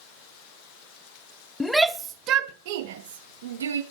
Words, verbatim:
Mister Penis, do